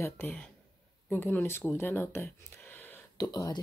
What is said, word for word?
जाते हैं क्योंकि उन्होंने स्कूल जाना होता है। तो आज